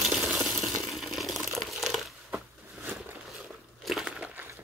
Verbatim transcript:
(no speech)